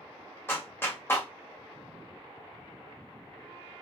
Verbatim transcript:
(no speech)